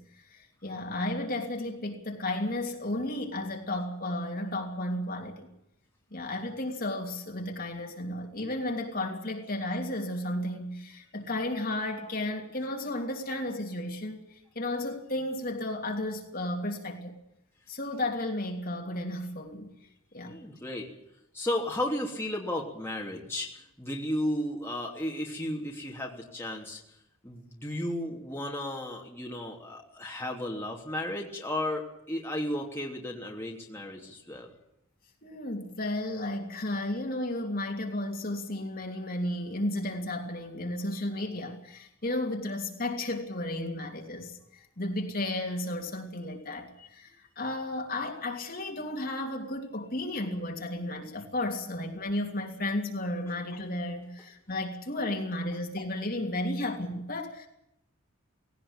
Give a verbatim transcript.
Yeah, I would definitely pick the kindness only as a top, uh, you know, top one quality. Yeah, everything serves with the kindness and all. Even when the conflict arises or something, a kind heart can can also understand the situation, can also think with the other's uh, perspective. So that will make uh, good enough for me. Yeah. Hmm, great. So, how do you feel about marriage? Will you, uh, i- if you if you have the chance, do you wanna you know uh, have a love marriage, or i- are you okay with an arranged marriage as well? Hmm, well, like, uh, you know, you might have also seen many, many incidents happening in the social media, you know, with respective to arranged marriages, the betrayals or something like that. Uh, I actually don't have a good opinion towards arranged marriage. Of course, like many of my friends were married to their, like, through arranged marriages, they were living very happily. But